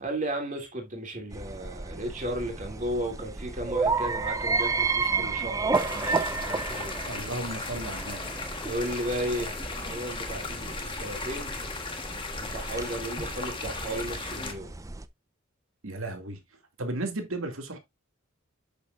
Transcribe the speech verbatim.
قال لي يا عم اسكت، مش الاتش ار اللي كان جوه وكان في كام واحد كده معاه كانوا بياكلوا فلوس كل شهر. اللهم صل على النبي. يقول لي بقى ايه هو بتاع سنتين بتاع حوالي ده اللي بيخلص بتاع حوالي نص مليون. يا لهوي، طب الناس دي بتقبل فلوسها؟